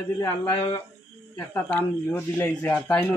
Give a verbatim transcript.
দিলে আল্লাহ একটা টান ইয়ে দিলে আর তাই